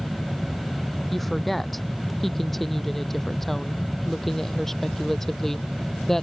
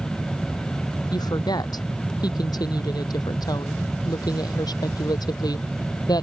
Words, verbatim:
You forget, he continued in a different tone, looking at her speculatively, that